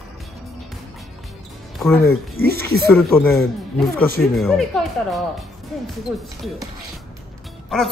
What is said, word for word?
これね、意識するとね、難しいのよ。ゆっくり書いたら、ペンすごいつくよ。